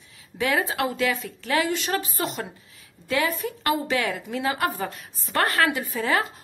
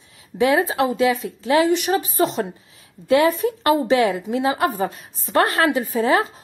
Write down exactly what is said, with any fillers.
بارد أو دافئ. لا يشرب سخن، دافئ أو بارد من الأفضل. صباح عند الفراغ